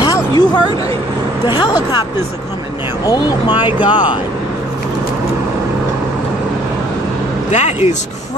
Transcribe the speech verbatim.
How, you heard it? The helicopters are coming now. Oh my God. That is crazy.